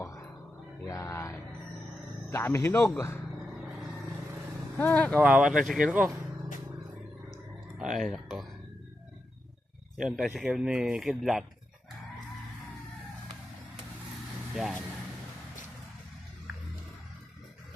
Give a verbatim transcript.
Yan. Dami hinog. Ha, kawawa tricycle ko. Ay, nako. Yan, tricycle ni Kidlat. Yan.